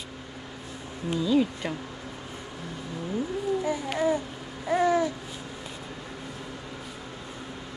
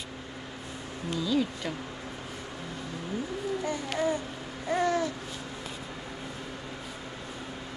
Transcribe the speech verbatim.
Minute. Mm.